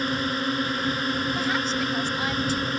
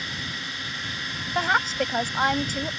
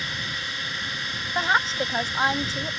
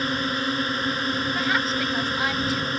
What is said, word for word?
Perhaps because I'm too